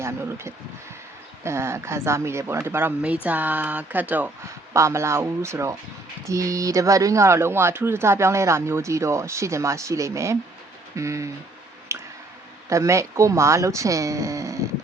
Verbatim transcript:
ရမျိုးလို့ဖြစ်အဲခန်းစားမိတယ်ပေါ့နော်ဒီမှာတော့ major ခတ်တော့ပါမလာဘူးဆိုတော့ဒီတစ်ပတ်တွင်းကတော့လုံးဝအထူးခြားပြောင်းလဲတာမျိုးကြီးတော့ရှိတယ်မှာရှိလိမ့်မယ်อืมဒါပေမဲ့ကို့မှာလှုပ်ချင်